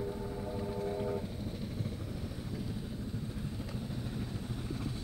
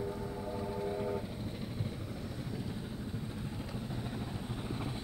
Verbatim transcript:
(no speech)